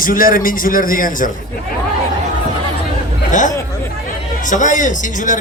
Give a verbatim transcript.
Insular, minsular di answer. Ha? Sabay, insular.